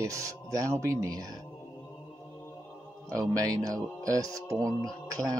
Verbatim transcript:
if thou be near. O may no earth-born cloud